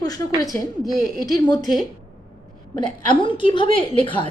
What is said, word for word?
প্রশ্ন করেছেন যে এটির মধ্যে মানে এমন কিভাবে লেখা